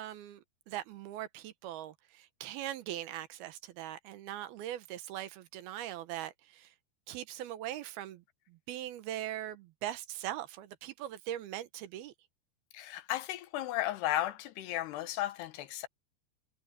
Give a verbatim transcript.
um, that more people can gain access to that and not live this life of denial that keeps them away from being their best self or the people that they're meant to be. I think when we're allowed to be our most authentic